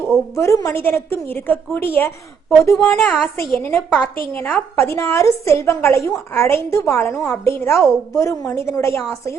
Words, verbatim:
ஒவ்வொரு மனிதனுக்கும் இருக்கக்கூடிய பொதுவான ஆசை என்னன்னு பார்த்தீங்கன்னா பதினாறு செல்வங்களையும் அடைந்து வாழணும் அப்படின்னு தான் ஒவ்வொரு மனிதனுடைய ஆசையும்